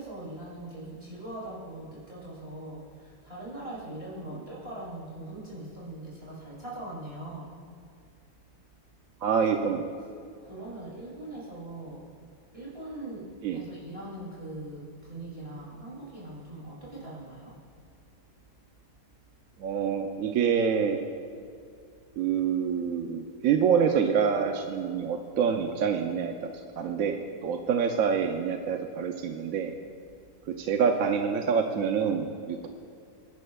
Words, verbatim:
일하는 게 좀 지루하다고 느껴져서 다른 나라에서 일해보면 어떨까라는 궁금증이 있었는데 제가 잘 찾아왔네요. 아, 예, 그럼, 그러면 일본에서 일본에서 예. 일하는 그 분위기랑 한국이랑 좀 어떻게 다른가요? 어, 이게, 그, 일본에서 일하시는 분이 어떤 입장에 있느냐에 따라서 다른데, 또 어떤 회사에 있느냐에 따라서 다를 수 있는데, 그 제가 다니는 회사 같으면은,